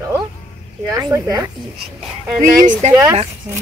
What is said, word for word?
Oh, just like that. And then you just